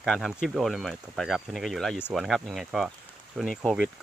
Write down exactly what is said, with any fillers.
การทำคลิปวิดีโอใหม่ต่อไปครับช่วงนี้ก็อยู่ไร่อยู่สวนนะครับยังไงก็ช่วงนี้โควิด